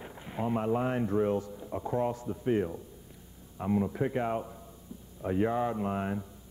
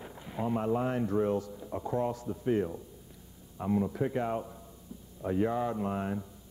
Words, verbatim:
on my line drills across the field. I'm going to pick out a yard line